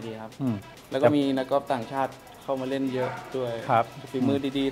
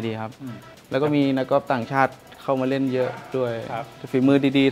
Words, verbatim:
ดีครับแล้วก็มีนักกอล์ฟต่างชาติเข้ามาเล่นเยอะด้วยฝีมือดีๆ